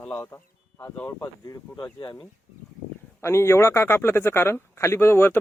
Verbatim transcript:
झाला होता हा जवळपास दीड फुटाची आम्ही. आणि एवढा का कापला त्याचं कारण खाली वर